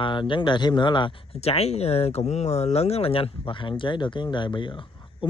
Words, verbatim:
À, vấn đề thêm nữa là cháy cũng lớn rất là nhanh và hạn chế được cái vấn đề bị